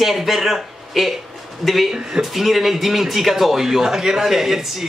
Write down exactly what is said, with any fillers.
server e deve finire nel dimenticatoio. Ah, che radio okay.